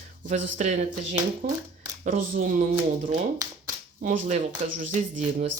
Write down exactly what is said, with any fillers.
Ви зустрінете жінку розумну, мудру, можливо, кажу, зі здібності.